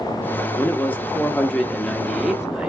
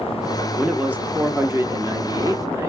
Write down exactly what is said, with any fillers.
When it was the four hundred ninety-eighth night,